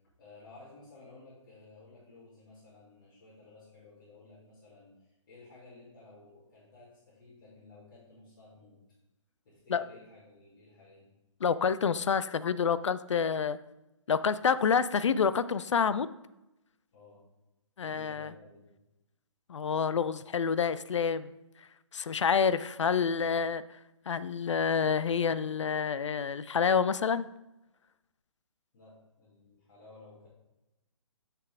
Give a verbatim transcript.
آآ لو عايز مثلًا أقول لك أقول لك لغز مثلًا، شوية ألغاز حلوة كده، أقول لك مثلًا إيه الحاجة اللي أنت لو كلتها تستفيد، لكن لو كلت نُصّها تموت؟ تفتكر لا، إيه الحاجة ال إيه الحاجة دي؟ لو كلت نصها هستفيد ولو كلت لو كلتها كلها هستفيد ولو كلت نصها هموت. آه، إيه هي بقى آه. الحاجة دي؟ اه، لغز حلو ده يا اسلام. بس مش عارف، هل هل هي ال- الحلاوة مثلا؟ لأ، الحلاوة لو ك